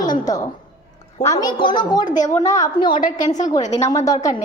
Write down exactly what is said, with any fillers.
বললাম তো আমি কোনো কোড দেব না, আপনি অর্ডার ক্যান্সেল করে দিন, আমার দরকার নেই।